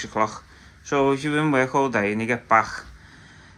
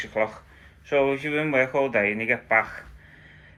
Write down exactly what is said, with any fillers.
six o'clock. So if you win work all day and you get back